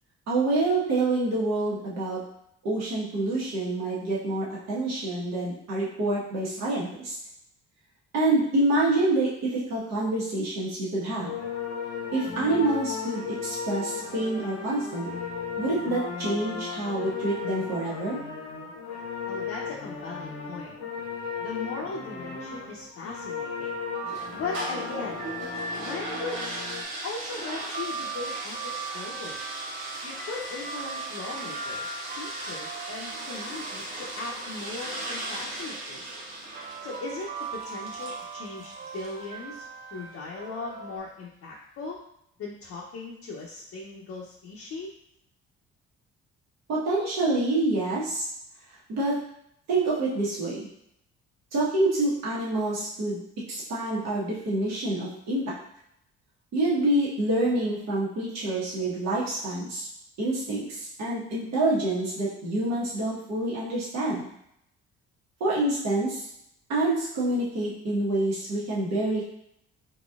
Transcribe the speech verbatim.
A whale telling the world about ocean pollution might get more attention than a report by scientists. And imagine the ethical conversations you could have. If animals could express pain or concern, wouldn't that change how we treat them forever? Oh, that's a compelling point. The moral dimension is fascinating. But again, language also lets you debate ethics further. You could influence lawmakers, teachers, and communities to act more compassionately. So isn't the potential to change billions through dialogue more impactful than talking to a single species? Potentially, yes, but think of it this way. Talking to animals could expand our definition of impact. You'd be learning from creatures with lifespans, instincts, and intelligence that humans don't fully understand. For instance, ants communicate in ways we can barely